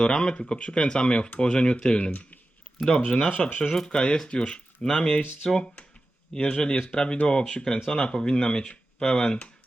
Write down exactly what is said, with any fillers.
do ramy, tylko przykręcamy ją w położeniu tylnym. Dobrze, nasza przerzutka jest już na miejscu. Jeżeli jest prawidłowo przykręcona, powinna mieć pełen